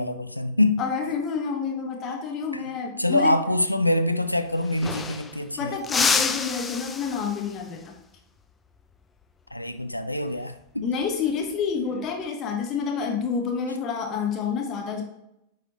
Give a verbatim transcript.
अगर फिर भूल जाऊँगी मैं बता तो रही हूँ मैं चलो मुझे आप पूछ लो, मैं भी तो चेक करूँ मेरी कितनी कितनी अच्छी पता है। है कभी कभी तो मेरे से ना अपना नाम भी नहीं याद रहता। अरे कुछ ज्यादा ही हो गया। नहीं सीरियसली होता है मेरे साथ, जैसे मतलब धूप में मैं थोड़ा अ, जाऊँ ना ज्यादा